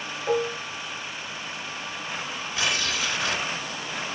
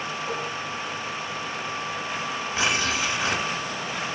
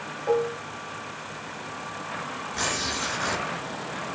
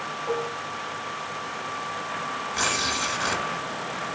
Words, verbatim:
(no speech)